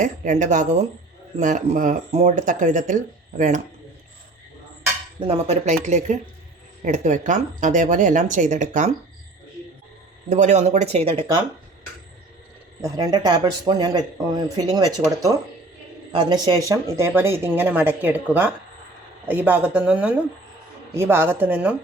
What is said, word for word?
രണ്ട് ഭാഗവും മൂടത്തക്ക വിധത്തിൽ വേണം. ഇത് നമുക്കൊരു പ്ലേറ്റിലേക്ക് എടുത്തു വെക്കാം. അതേപോലെ എല്ലാം ചെയ്തെടുക്കാം. ഇതുപോലെ ഒന്നുകൂടി ചെയ്തെടുക്കാം. രണ്ട് ടേബിൾ സ്പൂൺ ഞാൻ ഫില്ലിങ് വെച്ച് കൊടുത്തു. അതിനുശേഷം ഇതേപോലെ ഇതിങ്ങനെ മടക്കിയെടുക്കുക. ഈ ഭാഗത്തു നിന്നും ഈ ഭാഗത്തു നിന്നും